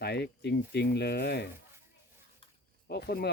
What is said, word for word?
จริงๆเลยเพราะคนเมื่อ